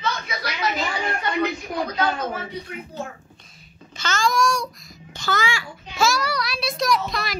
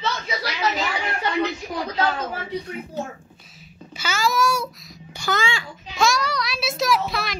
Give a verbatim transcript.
Spell just like my name, except without the one, two, three, four. Powell, Powell, Powell understood pun.